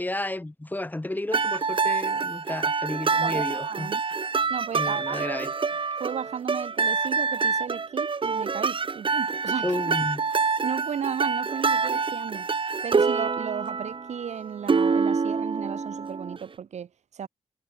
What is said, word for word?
Fue bastante peligroso, por suerte nunca salí muy herido. No, pues no, nada grave. Fue bajándome del teleciclo que pisé el esquí y me caí. Y pum. O sea, um. no fue nada más, no fue ni siquiera esquiando. Pero sí, los, los après-ski en la, en la sierra en general son súper bonitos porque se